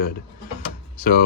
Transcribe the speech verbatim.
good. So